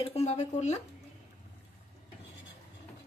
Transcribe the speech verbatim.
এরকম ভাবে করলাম।